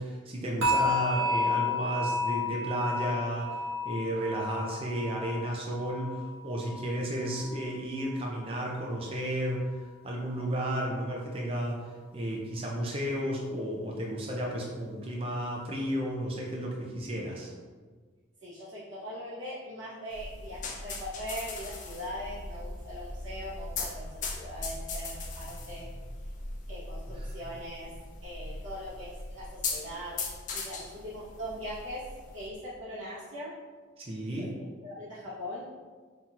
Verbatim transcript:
Si te gusta eh, algo más de, de playa, eh, relajarse, arena, sol, o si quieres es eh, ir, caminar, conocer algún lugar, un lugar que tenga eh, quizá museos, o, o te gusta ya pues como un clima frío, no sé qué es lo que quisieras. Sí, yo soy totalmente más de viajar, recorrer, ir a ciudades, me gusta los museos, me gusta conocer ciudades, ver arte, eh, construcciones, eh, todo lo que es la sociedad. Y bueno, los últimos dos viajes que hice fueron a Asia, fui Sí. a Japón